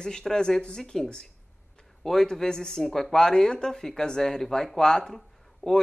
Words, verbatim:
vezes trezentos e quinze. oito vezes cinco é quarenta, fica zero e vai quatro.